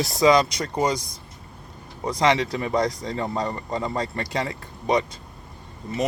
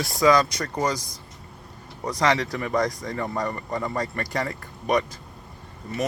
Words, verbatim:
This uh, trick was was handed to me by you know my one of my mechanic, but